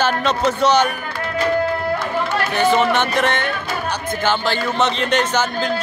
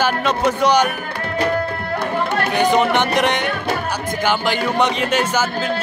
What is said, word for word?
Tanno Pozol Beson Andre at si Kambayu Magina San